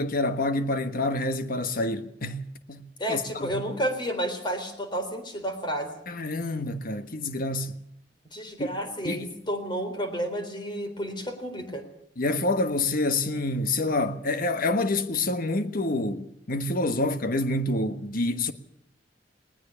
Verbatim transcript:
que era pague para entrar, reze para sair. É, tipo, eu nunca vi, mas faz total sentido a frase. Caramba, cara, que desgraça. E, Desgraça, e aí se e, tornou um problema de política pública. e é foda você, assim, sei lá, é, é é uma discussão muito, muito filosófica mesmo, muito de